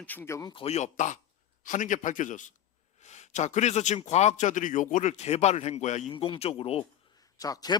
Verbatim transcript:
충격은 거의 없다 하는 게 밝혀졌어. 자, 그래서 지금 과학자들이 요거를 개발을 한 거야, 인공적으로. 자, 개발